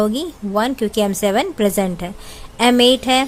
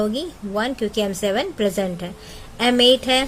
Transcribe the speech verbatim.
होगी वन क्योंकि M seven present है। एम एट है